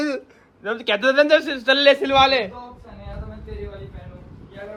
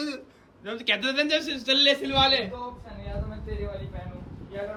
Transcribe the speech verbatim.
जब कहते थे जब चल ले सिलवा ले।